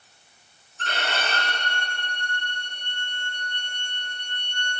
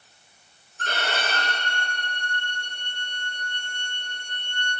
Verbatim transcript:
(no speech)